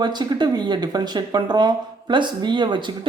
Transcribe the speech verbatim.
வச்சுக்கிட்டு v ஐ differentiate பண்ணுறோம் plus v ஐ வச்சுக்கிட்டு